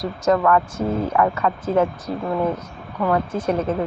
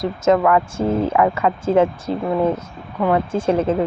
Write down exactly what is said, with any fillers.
চুপচাপ আছি আর খাচ্ছি যাচ্ছি, মানে ঘুমাচ্ছি ছেলেকে